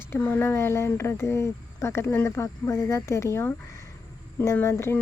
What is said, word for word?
கஷ்டமான வேலைன்றது பக்கத்துலேருந்து பார்க்கும்போது தான் தெரியும். இந்த மாதிரி